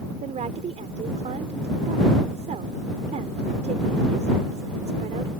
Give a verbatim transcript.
Then Raggedy Andy climbed into the hole himself and, taking a few steps, spread out